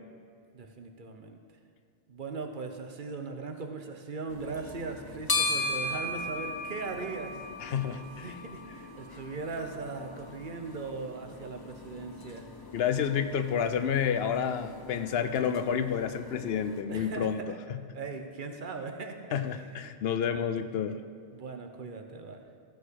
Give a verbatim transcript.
Definitivamente. Bueno, pues ha sido una gran conversación. Gracias, Christopher, por dejarme saber qué harías si estuvieras uh, corriendo hacia la presidencia. Gracias, Víctor, por hacerme ahora pensar que a lo mejor y podría ser presidente muy pronto. Hey, ¿quién sabe? Nos vemos, Víctor. Bueno, cuídate, bye.